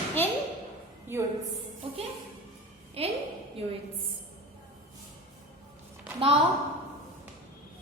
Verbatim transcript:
N units. Okay, N units. Now